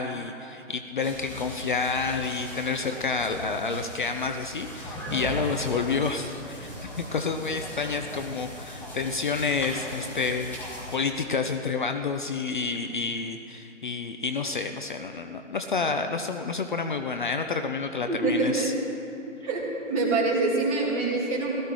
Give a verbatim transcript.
y, y ver en qué confiar y tener cerca a, a, a los que amas y así. Y ya luego se volvió cosas muy extrañas como tensiones este, políticas entre bandos y, y, y, y no sé, no sé, no, no, no, no, está, no, está, no se pone muy buena, ¿eh? No te recomiendo que la termines. Me parece, sí me, me dijeron